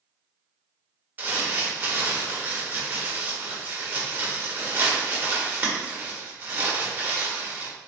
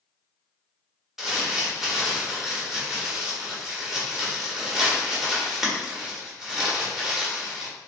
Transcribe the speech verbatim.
(no speech)